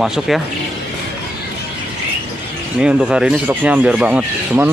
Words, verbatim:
masuk ya. Ini untuk hari ini stoknya ambiar banget, cuman